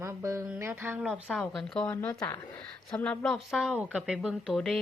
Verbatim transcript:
มาเบิ่งแนวทางรอบเช้ากันก่อนเนาะจ้ะสำหรับรอบเช้าก็ไปเบิ่งตัวเด่น